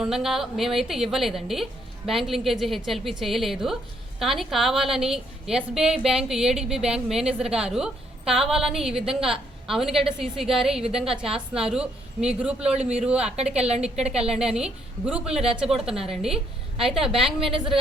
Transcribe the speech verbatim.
ఉండగా మేమైతే ఇవ్వలేదండి, బ్యాంక్ లింకేజ్ హెచ్ఎల్పి చేయలేదు. కానీ కావాలని SBI bank ADB bank manager గారు కావాలని ఈ విధంగా అవనిగడ్డ సీసీ గారే ఈ విధంగా చేస్తున్నారు, మీ గ్రూప్లో మీరు అక్కడికి వెళ్ళండి ఇక్కడికి వెళ్ళండి అని గ్రూపులను రెచ్చగొడుతున్నారండి. అయితే ఆ బ్యాంక్ మేనేజర్